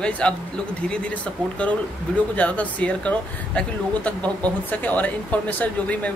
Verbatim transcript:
guys आप लोग धीरे धीरे सपोर्ट करो, वीडियो को ज़्यादातर शेयर करो ताकि लोगों तक पहुंच सके और इन्फॉर्मेशन जो भी मैं